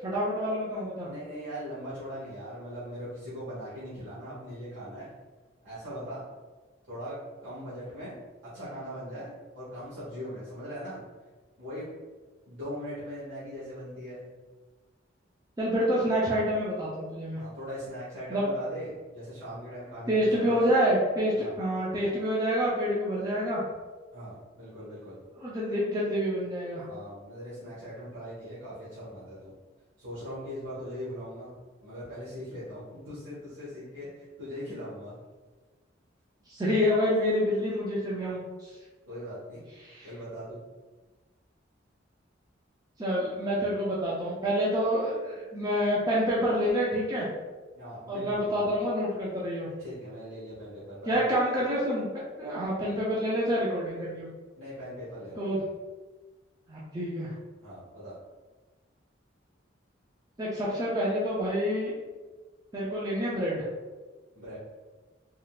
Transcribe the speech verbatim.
फटाफट वाला काम होता। नहीं नहीं यार, लंबा चौड़ा नहीं यार, मतलब मेरे को किसी को बता के नहीं खिलाना, अपने लिए खाना है। ऐसा बता, थोड़ा कम बजट में अच्छा खाना बन जाए और कम सब्जियों में, समझ रहा है ना? वही दो मिनट में मैगी जैसे बनती है। चल फिर तो स्नैक्स आइटम में बताता हूँ तुझे मैं। हाँ, थोड़ा स्नैक्स आइटम मतलब बता दे, जैसे शाम के टाइम खाने टेस्ट भी हो जाए, टेस्ट हाँ हाँ टेस्ट भी हो जाएगा, पेट भी भर जाएगा हाँ, बिल्कुल बिल्कुल। और जल्दी जल्दी भी बन जाएगा। हाँ, मैंने तेरे स्नैक्स आइटम ट्राई किए, काफ़ी अच्छा बनाता है तू। सोच रहा हूँ कि इस बार तुझे ही बुलाऊंगा, मगर पहले सीख लेता हूँ तुझसे तुझसे सीख के तुझे ही खिलाऊंगा। सही है भाई, मेरी बिल्ली मुझे चुन। कोई बात नहीं, चल बता तू। चल मैं तेरे को बताता हूँ पहले तो। मैं पेन पेपर ले ले, ठीक है? हाँ और मैं बिल्कुल बताता रहूंगा, नोट करता रहियो। ठीक है, मैंने ले लिया पेन पेपर, क्या बता। एक काम करियो सुन। हाँ पेन पेपर ले ले, चाहे रिकॉर्डिंग करियो। नहीं, पेन पेपर ले रहा हूँ। तो हाँ, ठीक है। हाँ बता। देख सबसे पहले तो भाई तेरे को लेनी है ब्रेड। ब्रेड।